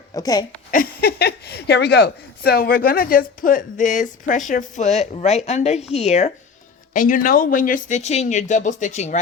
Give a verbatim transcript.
Okay, here we go. So we're gonna just put this pressure foot right under here. And you know when you're stitching, you're double stitching, right?